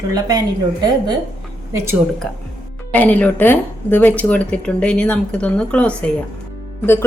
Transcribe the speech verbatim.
ഉള്ള പാനിലോട്ട് ഇത് വെച്ച് കൊടുക്കാം. പാനിലോട്ട് ഇത് വെച്ച് കൊടുത്തിട്ടുണ്ട്. ഇനി നമുക്കിതൊന്ന് ക്ലോസ് ചെയ്യാം. ഇത്